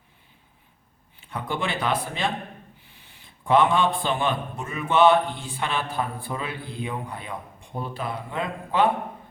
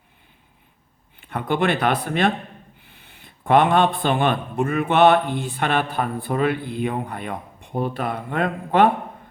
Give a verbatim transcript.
한꺼번에 다 쓰면 광합성은 물과 이산화탄소를 이용하여 포당과